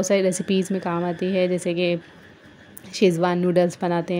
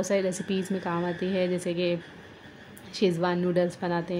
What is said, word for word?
बहुत सारी रेसिपीज़ में काम आती है, जैसे कि शेज़वान नूडल्स बनाते हैं।